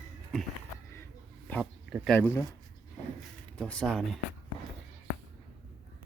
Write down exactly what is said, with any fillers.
พับไกลๆบึ้งเนาะเจ้าซ่านี่